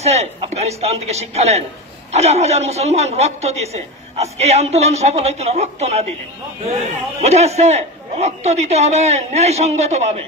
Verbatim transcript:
আফগানিস্তান থেকে শিক্ষা নেন, হাজার হাজার মুসলমান রক্ত দিয়েছে। আজকে এই আন্দোলন সফল হইতো না রক্ত না দিলে। বুঝে আসছে? রক্ত দিতে হবে ন্যায়সঙ্গত ভাবে।